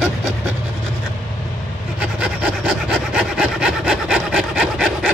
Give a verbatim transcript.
(no speech)